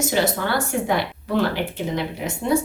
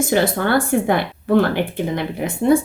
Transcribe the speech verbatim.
Bir süre sonra siz de bundan etkilenebilirsiniz.